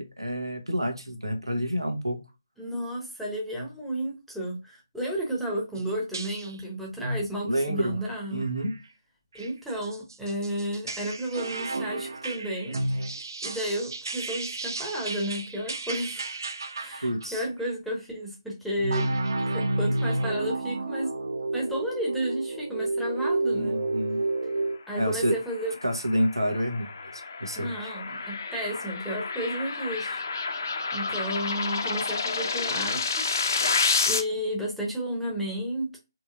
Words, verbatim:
é, Pilates, né? Pra aliviar um pouco. Nossa, alivia muito. Lembra que eu tava com dor também um tempo atrás? Mal conseguia Lembro. andar? Uhum. Então, é, era problema ciático também. E daí eu resolvi ficar parada, né? Pior coisa. Putz. Pior coisa que eu fiz. Porque quanto mais parada eu fico, mais, mais dolorida a gente fica, mais travado, né? Aí é, comecei a fazer. Ficar sedentário é ruim. Isso Não, é péssimo, a pior coisa existe. Então, comecei a fazer pilates e bastante alongamento.